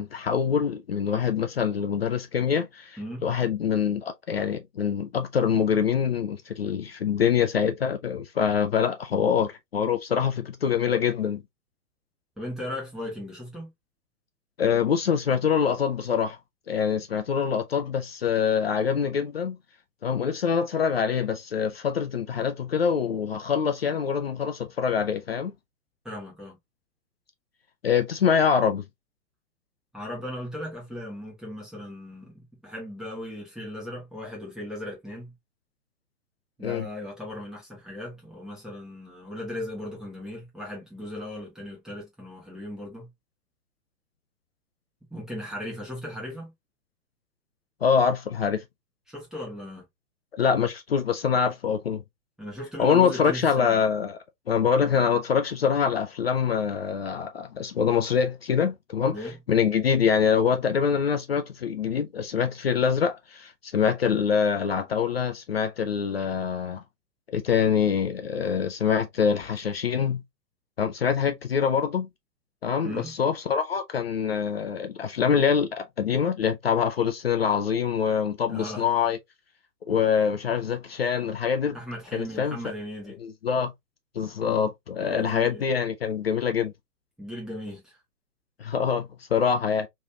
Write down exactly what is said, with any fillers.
تحوّل من واحد مثلًا لمدرس كيميا، إمم. لواحد من أ يعني من أكتر المجرمين في ال في الدنيا ساعتها فاهم، ف فلأ حوار، حوار وبصراحة فكرته جميلة جدًا. طب أنت إيه رأيك في Vikings شُفته؟ آآ بُص أنا سمعت له اللقطات بصراحة، يعني سمعت له اللقطات بس عجبني جدًا تمام، ونفسي إن أنا أتفرّج عليه بس في فترة امتحانات وكده وهاخلّص يعني مجرّد ما أخلّص هاتفرّج عليه فاهم؟ فاهمك آه. آآ بتسمع إيه عربي؟ عربي أنا قُلت لك أفلام، ممكن مثلًا باحب أوي الفيل الأزرق واحد والفيل الأزرق اتنين إمم. ده يعتبر من أحسن حاجات، ومثلًا ولاد رزق برضه كان جميل، واحد الجزء الأول والتاني والتالت كانوا حلوين برضه. ممكن الحريفة، شُفت الحريفة؟ آه عارفه الحريفة. شُفته والّا لأ ما شفتوش بس أنا عارفه آه طبعًا. أنا شُفت منه عمومًا ما الجزء التاني باتفرّجش في على السينما. ما أنا باقول لك أنا ما باتفرّجش بصراحة على أفلام اسمه إيه ده مصرية كتيرة تمام، ليه؟ من الجديد يعني هو تقريبًا اللي أنا سمعته في الجديد سمعت الفيل الأزرق، سمعت ال العتاولة، سمعت ال إيه تاني، آآ سمعت الحشاشين تمام، سمعت حاجات كتيرة برضه تمام، إمم. بس هو بصراحة كان الأفلام اللي هي القديمة اللي هي بتاع بقى فول الصين العظيم ومطب آه. صناعي ومش عارف زكي شان الحاجات دي أحمد كانت حلمي، فاهم ف محمد هنيدي. بالضبط، بالضبط، الحاجات دي الج يعني كانت جميلة جدًا. الجيل الجميل. آه بصراحة يعني.